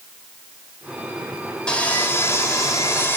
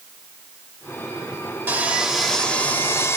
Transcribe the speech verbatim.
(no speech)